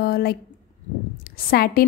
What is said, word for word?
uh, like satin